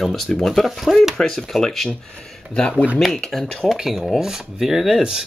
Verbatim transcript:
helmets they want, but a pretty impressive collection that would make. And talking of, there it is.